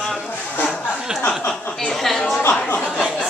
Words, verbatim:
And